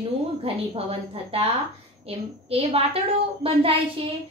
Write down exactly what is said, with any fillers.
ઘનીભવન થતા એમ એ વાતડો બંધાય છે